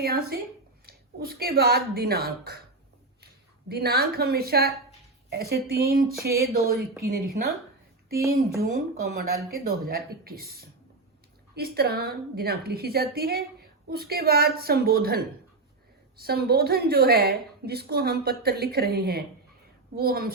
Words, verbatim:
यहाँ से। उसके बाद दिनांक, दिनांक हमेशा ऐसे तीन छः दो इक्कीस नहीं लिखना, तीन जून कॉमा डाल के दो हजार इक्कीस, इस तरह दिनांक लिखी जाती है। उसके बाद संबोधन, संबोधन जो है जिसको हम पत्र लिख रहे हैं वो हम